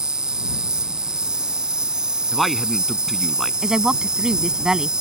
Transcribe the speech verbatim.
Have I hadn't looked to you like... As I walked through this valley,